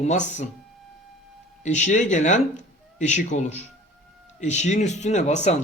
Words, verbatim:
olmazsın. Eşiğe gelen eşik olur. Eşiğin üstüne basan